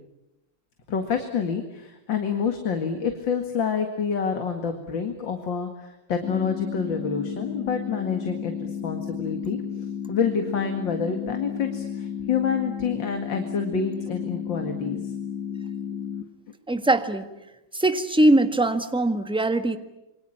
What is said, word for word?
Professionally and emotionally, it feels like we are on the brink of a technological revolution, but managing it responsibility will define whether it benefits humanity and exacerbates inequalities. Exactly. six G may transform reality